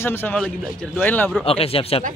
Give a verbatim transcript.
Sama-sama lagi belajar. Doain lah bro. Oke, siap-siap.